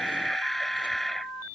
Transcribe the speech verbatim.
(no speech)